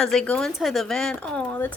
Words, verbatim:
as they go inside the van. Oh, that's